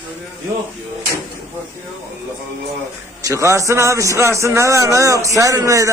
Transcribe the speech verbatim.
Yok. Çıkarsın abi çıkarsın, ne var ne yok. Serin meydan.